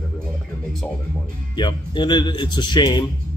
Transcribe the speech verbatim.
Everyone up here makes all their money. Yep, and it, it's a shame